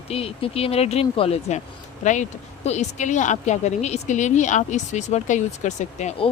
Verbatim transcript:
क्योंकि ये मेरा ड्रीम कॉलेज है, राइट। तो इसके लिए आप क्या करेंगे, इसके लिए भी आप इस स्विच वर्ड का यूज कर सकते हैं।